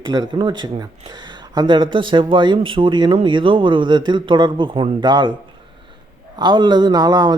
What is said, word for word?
வீட்டில் இருக்குன்னு வச்சுக்கோங்க. அந்த இடத்த செவ்வாயும் சூரியனும் ஏதோ ஒரு விதத்தில் தொடர்பு கொண்டால் அல்லது நாலாம்